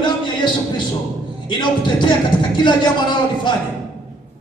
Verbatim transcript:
Damu ya Yesu Kristo inakutetea katika kila jambo analolifanya.